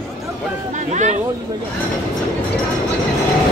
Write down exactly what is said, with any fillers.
Bueno, yo te lo doy y me llamo.